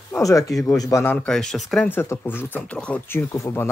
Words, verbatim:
Może jakiegoś bananka jeszcze skręcę, to powrzucam trochę odcinków o bananach.